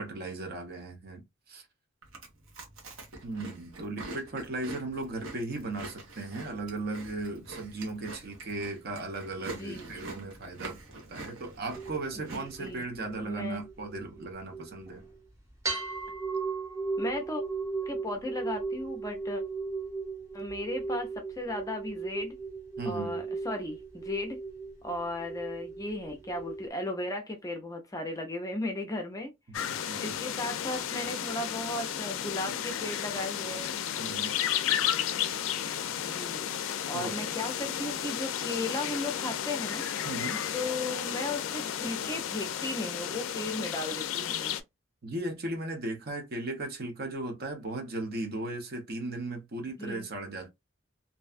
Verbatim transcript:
Fertiliser आ गए हैं। तो लिक्विड फर्टिलाइजर हम लोग घर पे ही बना सकते हैं। अलग अलग सब्जियों के छिलके का अलग अलग पेड़ों में फायदा होता है। तो आपको वैसे कौन से पेड़ ज्यादा लगाना, पौधे लगाना पसंद है? मैं तो के पौधे लगाती हूँ, बट मेरे पास सबसे ज्यादा अभी जेड और सॉरी जेड और ये है क्या बोलती हूँ एलोवेरा के पेड़ बहुत सारे लगे हुए हैं मेरे घर में। इसके साथ साथ मैंने थोड़ा बहुत गुलाब के पेड़ लगाए हुए हैं। और मैं क्या करती हूँ कि जो केला हम लोग खाते हैं ना, तो मैं उसके छिलके फेंकती नहीं हूँ, वो पेड़ में डाल देती हूँ। ये एक्चुअली मैंने देखा है, केले का छिलका जो होता है बहुत जल्दी दो से तीन दिन में पूरी तरह हम्म सड़ जाता